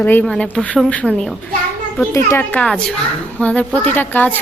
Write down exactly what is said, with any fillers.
মানে প্রশংসনীয়। প্রতিটা কাজ ওনাদের প্রতিটা কাজ